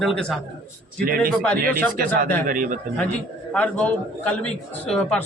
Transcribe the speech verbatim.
के साथ जितने व्यापारी सबके साथ है। हाँ जी, और वो कल भी